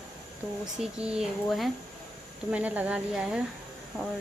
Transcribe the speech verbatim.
तो उसी की वो है, तो मैंने लगा लिया है। और